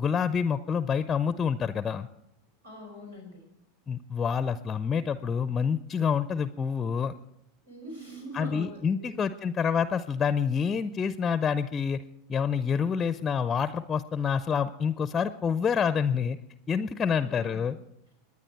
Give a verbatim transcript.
గులాబీ మొక్కలు బయట అమ్ముతూ ఉంటారు కదా! ఆ! అవునండి. హ్మ్. వాళ్ళసలు అమ్మేటప్పుడు మంచిగా ఉంటది పువ్వు. అది అవును. ఇంటికొచ్చిన తర్వాత అసలు దాన్ని ఏం చేసినా, దానికి ఏమన్నా ఎరువులేసినా, వాటర్ పోస్తున్నా అసల ఇంకోసారి పువ్వే రాదండి. ఎందుకనంటారు?